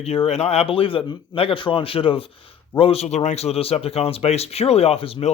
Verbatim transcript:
figure, and I, I believe that Megatron should have rose through the ranks of the Decepticons based purely off his military